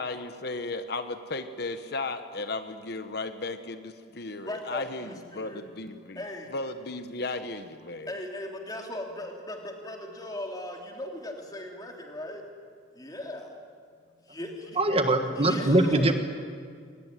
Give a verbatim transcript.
How you say I'm gonna take that shot and I'm gonna get right back in the spirit. Right I hear you, brother D B. Hey. Brother D B, I hear you, man. Hey, hey, but guess what, brother Joel? Uh, you know we got the same record, right? Yeah. Yeah. Oh yeah, but look, look at the